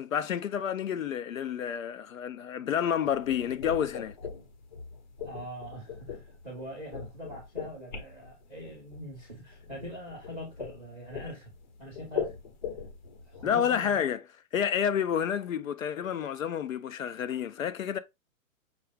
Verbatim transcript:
عشان كده بقى نيجي لل لل بلان نمبر بي، نتجوز هناك. اه طب وايه، هتاخدها مع عفشها ولا ايه؟ هتبقى حاجه اكتر يعني ارخم، انا شايفها ارخم. لا ولا حاجة، هي هي بيبقوا هناك، بيبقوا تقريبا معظمهم بيبقوا شغالين، فهي كده كده